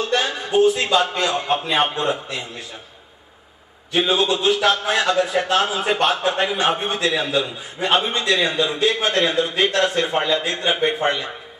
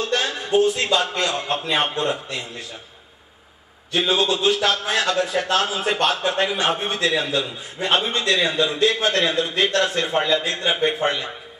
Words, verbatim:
बोलते हैं वो उसी बात पे अपने आप को रखते हैं हमेशा। जिन लोगों को दुष्ट आत्माएं, अगर शैतान उनसे बात करता है कि मैं अभी भी तेरे अंदर हूं, मैं अभी भी तेरे अंदर हूं, देख मैं तेरे अंदर हूं, देख तेरा सिर फाड़ लिया, देख तेरा पेट फाड़ लिया,